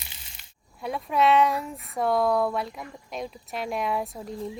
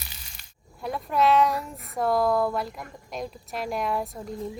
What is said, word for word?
Hello friends, so welcome back to my YouTube channel. So di ni